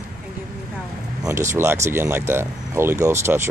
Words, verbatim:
And give me power. I'll just relax again like that. Holy Ghost touch.